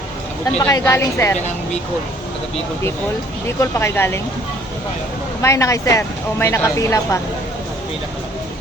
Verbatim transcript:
Saan pa kayo galing, sir? Ng Bicol. Taga Bicol. Bicol? Bicol pa kayo galing? Kumain na kayo, sir? O may nakapila pa? Nakapila pa lang.